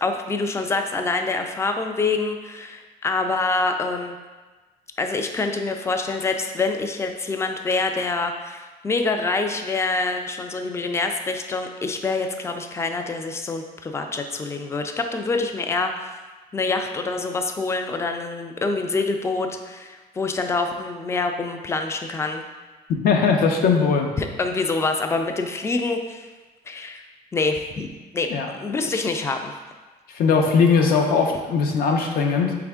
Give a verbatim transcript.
auch wie du schon sagst, allein der Erfahrung wegen. Aber ähm, also ich könnte mir vorstellen, selbst wenn ich jetzt jemand wäre, der mega reich wäre, schon so in die Millionärsrichtung, ich wäre jetzt, glaube ich, keiner, der sich so ein Privatjet zulegen würde. Ich glaube, dann würde ich mir eher eine Yacht oder sowas holen oder ein, irgendwie ein Segelboot, wo ich dann da auf dem Meer rumplanschen kann. Das stimmt wohl. Irgendwie sowas. Aber mit dem Fliegen, nee, nee, Ja. müsste ich nicht haben. Ich finde auch Fliegen ist auch oft ein bisschen anstrengend.